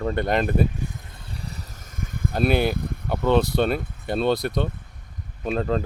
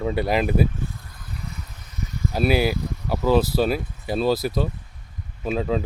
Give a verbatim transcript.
అటువంటి ల్యాండ్ ఇది. అన్ని అప్రూవల్స్తో ఎన్ఓసితో ఉన్నటువంటి